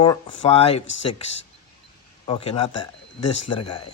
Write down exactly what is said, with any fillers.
Four, five, six. Okay, not that. This little guy.